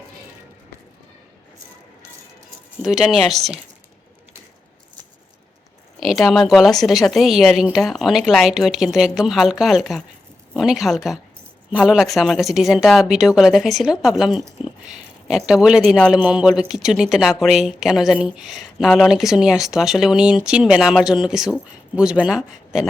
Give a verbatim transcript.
দুইটা নিয়ে আসছে। এটা আমার গলা সেটের সাথে ইয়াররিংটা অনেক লাইট ওয়েট, কিন্তু একদম হালকা হালকা, অনেক হালকা, ভালো লাগছে আমার কাছে। ডিজাইনটা ভিডিও কলে দেখাইছিল, ভাবলাম একটা বলে দিই, নাহলে মম বলবে কিছু নিতে না করে কেন জানি, নাহলে অনেক কিছু নিয়ে আসতো। আসলে উনি চিনবে না, আমার জন্য কিছু বুঝবে না, তাই না।